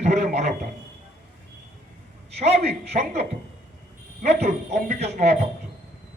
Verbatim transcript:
ধরে মানব টান স্বাভাবিক সংগত নতুন অম্বিকেশ মহাপাত্র